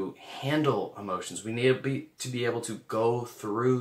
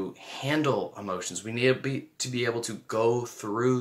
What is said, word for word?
handle emotions. We need to be, to be able to go through